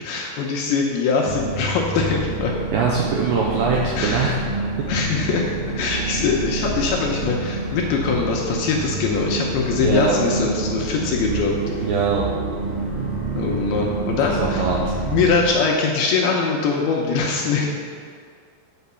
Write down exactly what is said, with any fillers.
Und ich sehe, wie Yasin droppt einfach. Ja, es tut mir immer noch leid, genau. ich sehe, ich habe ich hab nicht mehr mitbekommen, was passiert ist genau. Ich habe nur gesehen, ja. Yasin ist jetzt so eine Pfütze gedroppt. Ja. Oh Mann. Und dann war hart. Miraj, ein Kind, die stehen alle nur dumm rum, die lassen den.